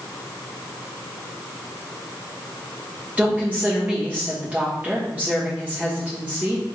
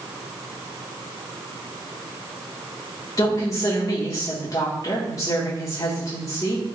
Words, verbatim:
"Don't consider me," said the doctor, observing his hesitancy.